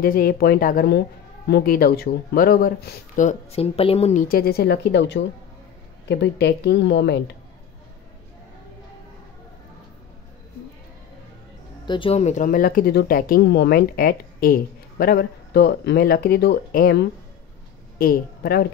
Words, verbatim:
जैसे ए पॉइंट आगर मु मूकी दઉં છું बराबर। तो सिम्पली मु नीचे जैसे लखी दઉં છું कि भाई टेकिंग मोमेंट। तो जो मित्रों मैं लखी दीधुं टेकिंग मोमेंट एट ए बराबर। तो मैं लखी दीधुं एम ए बराबर।